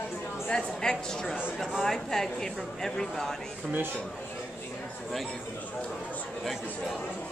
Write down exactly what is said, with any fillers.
That's extra. The iPad came from everybody. Commission. Thank you. Thank you.